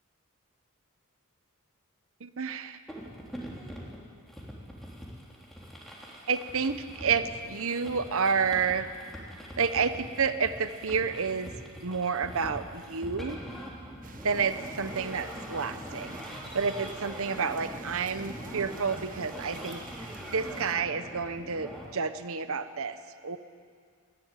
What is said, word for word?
I think if you are like, I think that if the fear is more about you, then it's something that's lasting. But if it's something about, like, I'm fearful because I think this guy is going to judge me about this,